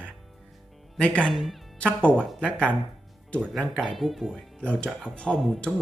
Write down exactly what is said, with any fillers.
ในการซักประวัติและการตรวจร่างกายผู้ป่วยเราจะเอาข้อมูลทั้งหมด